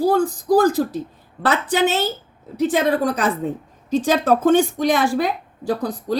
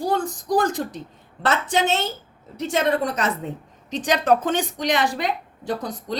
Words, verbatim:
School school ছুটি, বাচ্চা নেই, টিচারের কোনো কাজ নেই। টিচার তখনই স্কুলে আসবে যখন স্কুলে